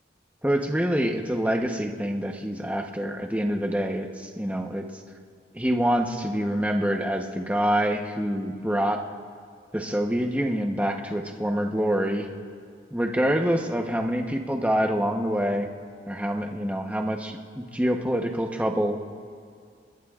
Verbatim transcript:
So it's really it's a legacy thing that he's after at the end of the day. It's, you know, it's he wants to be remembered as the guy who brought the Soviet Union back to its former glory, regardless of how many people died along the way or how many, you know, how much geopolitical trouble